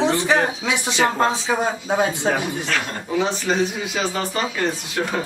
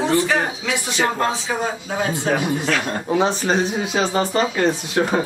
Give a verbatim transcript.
Вместо шампанского давайте садитесь. У нас сейчас доставка есть еще.